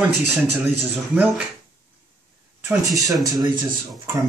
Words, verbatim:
twenty centilitres of milk, twenty centilitres of creme